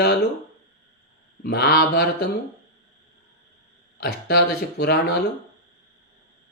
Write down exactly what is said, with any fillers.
మహాభారతము, అష్టాదశ పురాణాలు,